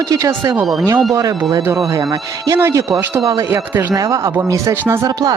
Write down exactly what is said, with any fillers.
У ті часи головні убори були дорогими. Іноді коштували як тижнева або місячна зарплата.